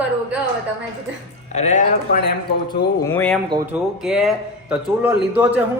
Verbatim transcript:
અરે પણ એમ કહું છું હું એમ કહું છું કે તો ચૂલો લીધો છે હું